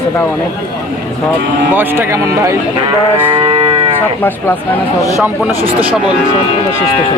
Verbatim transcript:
সেটা অনেক সব। বয়সটা কেমন ভাই? বয়স সাত মাস প্লাস মাইনাস হবে। সম্পূর্ণ সুস্থ সবল? সম্পূর্ণ সুস্থ সবল।